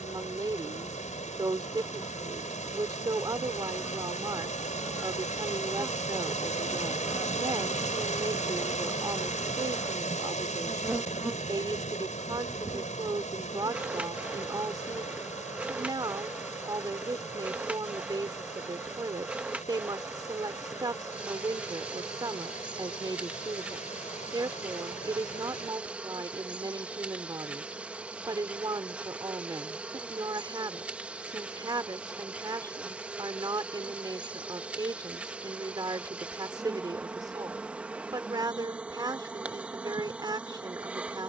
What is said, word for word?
among natives, those differences, which though otherwise well marked, are becoming less so every day. Men, human nature, were almost free from this obligation. They used to be constantly clothed in broadcloth in all seasons. But now, although this may form the basis of their toilet, they must select stuffs for winter or summer as may be suitable. Therefore, it is not multiplied in many human bodies, but is one for all men, nor a habit, since habits and passions are not in the nature of agents in regard to the passivity of the soul, but rather passion is the very action of the